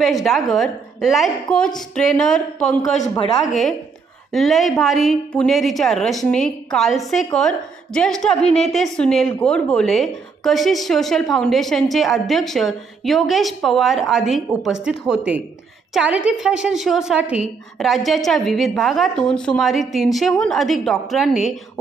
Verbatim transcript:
रुपेश डागर, life coach trainer Pankaj भडागे, लय भारी पुणेरीच्या रश्मी कालसेकर, ज्येष्ठ अभिनेते सुनील गोडबोले, कशिश सोशल फाउंडेशनचे अध्यक्ष योगेश पवार आदी उपस्थित होते। चॅरिटी फॅशन शोसाठी राज्याच्या विविध भागातून सुमारे तीनशेहून अधिक डॉक्टरांनी